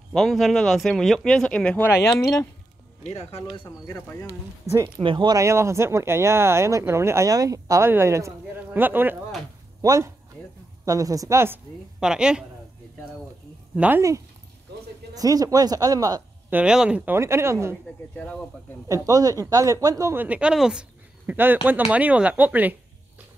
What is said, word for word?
Vamos a ver, lo hacemos. Yo pienso que mejor allá, mira. Mira, jalo esa manguera para allá, ¿no? Sí, mejor allá vas a hacer porque allá, allá no hay problema. Allá ves, a ver la dirección. No una, una, ¿cuál? Esa. ¿La necesitas? Sí. ¿Para qué? Para echar agua aquí. Dale. Entonces, ¿qué sí, se puede sacarle más. Ahorita, ahorita, ahorita hay que echar agua para que entonces, y dale cuenta, de Carlos. Y dale cuenta, marido, la cople.